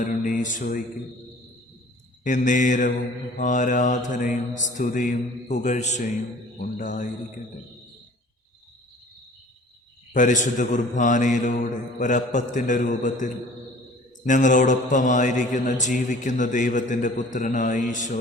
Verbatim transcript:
ഈശോയ്ക്ക് എന്നേരവും ആരാധനയും സ്തുതിയും പുകഴ്ചയും ഉണ്ടായിരിക്കട്ടെ. പരിശുദ്ധ കുർബാനയിലൂടെ ഒരപ്പത്തിൻ്റെ രൂപത്തിൽ ഞങ്ങളോടൊപ്പമായിരിക്കുന്ന ജീവിക്കുന്ന ദൈവത്തിൻ്റെ പുത്രനായ ഈശോ